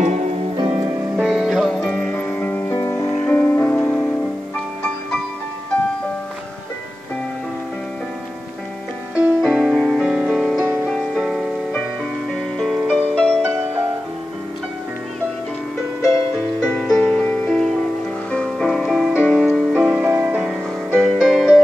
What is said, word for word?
(no speech)